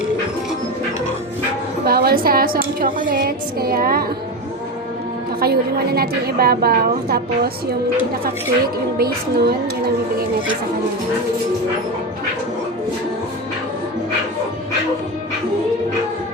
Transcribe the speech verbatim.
Bawal sa aso ang chocolates, kaya kakayurin muna natin ibabaw. Tapos yung pinaka-cake, yung base nun, yun ang bibigay natin sa kanila.